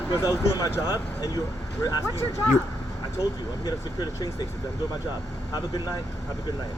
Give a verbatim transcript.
Because I was doing my job, and you were asking. What's your job? You, I told you, I'm here to secure the train station. I'm doing my job. Have a good night. Have a good night.